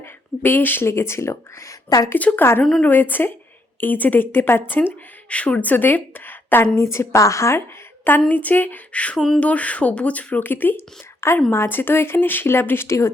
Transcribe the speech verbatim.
বেশ লেগেছিল। তার কিছু কারণও রয়েছে। এই যে দেখতে পাচ্ছেন সূর্যদেব, তার নিচে পাহাড়, তার নিচে সুন্দর সবুজ প্রকৃতি, আর মাঝে তো এখানে শিলাবৃষ্টি হচ্ছে।